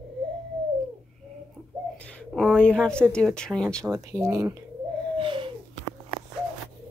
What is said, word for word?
Oh, you have to do a tarantula painting.